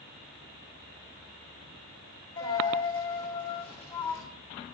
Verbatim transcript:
(no speech)